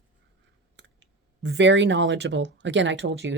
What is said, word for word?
Very knowledgeable. Again, I told you,